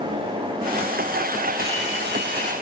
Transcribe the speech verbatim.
(no speech)